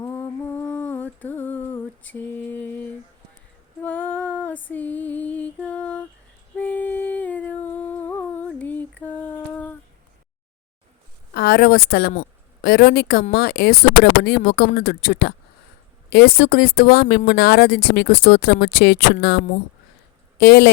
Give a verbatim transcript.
మోముతుచే వాసిగా Veronica. ఆరవ స్థలము వెరోనికమ్మ యేసుప్రభుని ముఖమును తుడుచుట. యేసుక్రీస్తువా, మిమ్మును ఆరాధించి మీకు స్తోత్రము చేయుచున్నాము. ఏలై